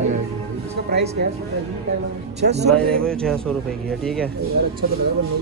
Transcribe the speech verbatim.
इसका प्राइस क्या है? छह सौ छह सौ रुपए की है। ठीक है यार, अच्छा तो लगा।